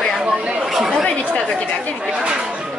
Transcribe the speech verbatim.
ワゴンね、食べに来た時だけ見てます。